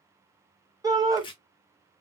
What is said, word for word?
(no speech)